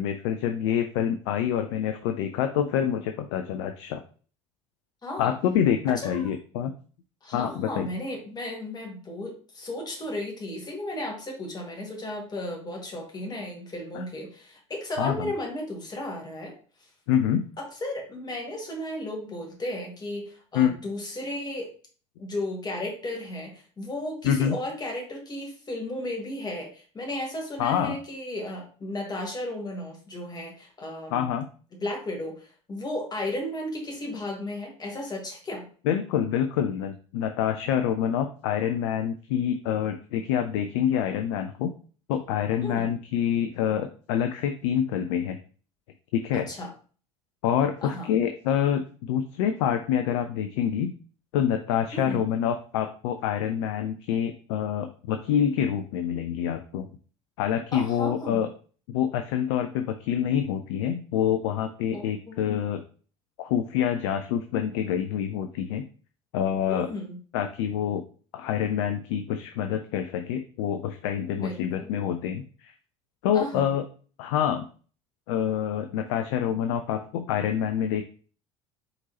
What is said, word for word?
में फिर जब ये फ़िल्म आई और मैंने उसको देखा तो फिर मुझे पता चला अच्छा, हाँ, आपको भी देखना अच्छा चाहिए। हाँ, हाँ, हाँ, बताइए। मैंने मैं मैं बो सोच तो रही थी, इसीलिए मैंने आपसे पूछा। मैंने सोचा आप अ, बहुत शौकीन हैं इन फ़िल्मों के। एक हाँ, सवाल मेरे हाँ। मन में दूसरा आ रहा है। हुँ, हुँ। अक्सर मैंने सुना है लोग बोलते हैं कि अ, हुँ, दूसरे जो कैरेक्टर हैं वो हुँ, किसी हुँ। और कैरेक्टर की फ़िल्मों में भी है। मैंने ऐसा सुना है हाँ, कि अ, नताशा रोमानॉफ जो हैं हाँ, अम, हाँ। ब्लैक विडो, वो आयरन मैन के किसी भाग में है। ऐसा सच है क्या? बिल्कुल, बिल्कुल। न नताशा रोमानॉफ आयरन मैन की अ, देखिए आप देखेंगे आयरन मैन को, तो आयरन हुँ, मैन की अ, अलग से तीन फ़िल्में हैं, ठीक है? अच्छा। और हाँ, हाँ। उसके अ, दूसरे पार्ट में अगर आप देखेंगी, तो नताशा हुँ, रोमानॉफ आपको आयरन मैन के अ, वकील के रूप में मिलेंगी आपको। हालाँकि वो अ, हाँ। वो असल तौर पे वकील नहीं होती हैं, वो वहाँ पे एक ओह! खुफिया जासूस बन के गई हुई होती हैं हुँ, अ, हुँ। ताकि वो आयरन मैन की कुछ मदद कर सके, वो उस टाइम पे मुसीबत बिल्कुल। में होते हैं। तो हाँ, हाँ। अ, हाँ, अ, नताशा रोमानॉफ आपको आयरन मैन में देख